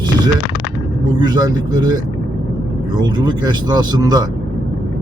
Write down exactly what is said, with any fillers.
Size bu güzellikleri yolculuk esnasında